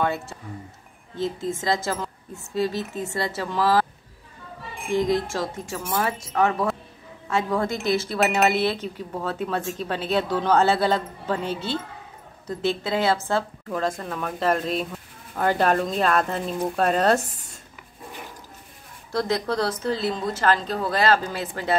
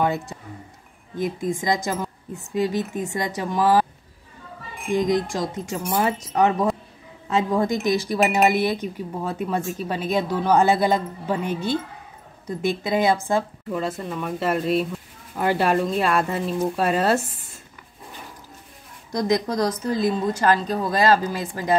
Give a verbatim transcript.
और एक चम्मच, ये तीसरा चम्मच, इस पे भी तीसरा चम्मच, ये गई चौथी चम्मच। और बहुत आज बहुत ही टेस्टी बनने वाली है क्योंकि बहुत ही मज़े की बनेगी और दोनों अलग अलग बनेगी, तो देखते रहे आप सब। थोड़ा सा नमक डाल रही हूँ और डालूंगी आधा नींबू का रस। तो देखो दोस्तों नींबू छान के हो गया, अभी मैं इसमें डाल